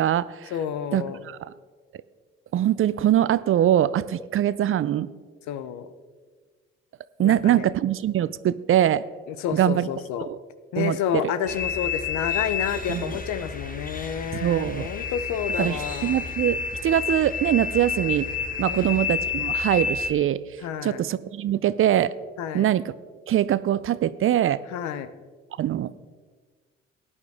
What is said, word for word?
か。だかそう。ら、本当にこの後を、あといっかげつはん、そう。なんな、なんかかね、楽しみを作ってそうそう頑張りたいとそうそう。ね、そう、思ってる。私もそうです。長いなってやっぱ思っちゃいますもんね。ほんそう。とそうだだからしちがつ、しちがつね、夏休み、まあ、子どもたちも入るし、わ。ちょっとそこに向けてはい。何か計画を立てて、はい。はい。あの